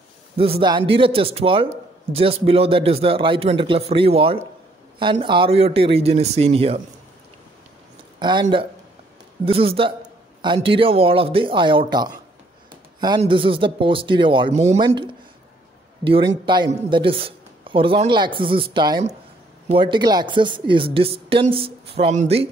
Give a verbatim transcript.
This is the anterior chest wall. Just below that is the right ventricular free wall, and R V O T region is seen here. And this is the anterior wall of the aorta, and this is the posterior wall. Movement during time, that is horizontal axis is time, vertical axis is distance from the